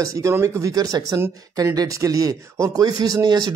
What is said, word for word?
economic weaker section candidates के लिए, और कोई फीस नहीं है